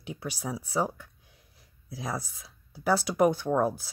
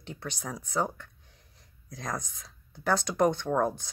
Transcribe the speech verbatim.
fifty percent silk. It has the best of both worlds.